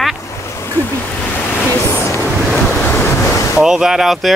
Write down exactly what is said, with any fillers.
That could be this. All that out there?